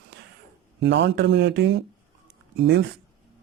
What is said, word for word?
Non-terminating means